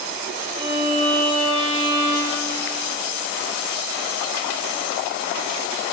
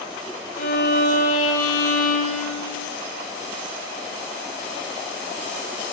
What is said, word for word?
(no speech)